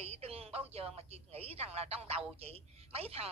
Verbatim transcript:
Chị đừng bao giờ mà chị nghĩ rằng là trong đầu chị mấy thằng